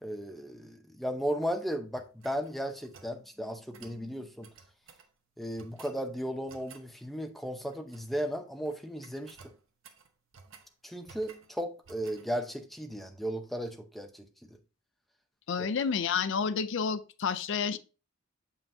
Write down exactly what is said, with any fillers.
Ee, ya normalde bak ben gerçekten işte az çok beni biliyorsun. Ee, bu kadar diyaloğun olduğu bir filmi konsantre olup izleyemem ama o filmi izlemiştim. Çünkü çok e, gerçekçiydi yani. Diyaloglar da çok gerçekçiydi. E, Öyle mi? Yani oradaki o taşra